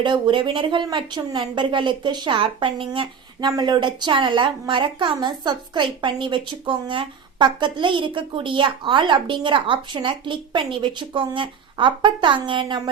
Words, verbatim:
உறவினர்கள் மற்றும் நண்பர்களுக்கு ஷேர் பண்ணுங்க. நம்மளோட சேனலை மறக்காம சப்ஸ்கிரைப் பண்ணி வச்சுக்கோங்க. பக்கத்துல இருக்கக்கூடிய ஆல் அப்படிங்கிற ஆப்ஷனை கிளிக் பண்ணி வச்சுக்கோங்க. அப்பத்தாங்க நம்ம